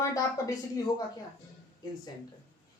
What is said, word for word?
Point आपका basically होगा क्या, इन सेंटर।